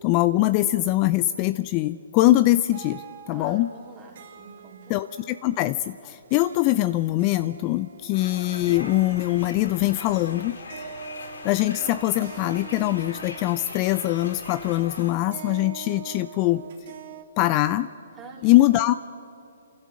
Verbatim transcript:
Tomar alguma decisão a respeito de quando decidir, tá Tá, bom? vamos lá, me conta. Então, o que que acontece? Eu tô vivendo um momento que o meu marido vem falando da gente se aposentar literalmente daqui a uns três anos, quatro anos no máximo, a gente, tipo, parar Ah, e legal. mudar